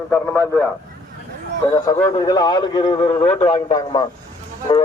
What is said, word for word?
தரணுமா இல்லையா? எங்க சகோதரிகள் ஆளுக்கு இருபது ஓட்டு வாங்கிட்டாங்கம்மா.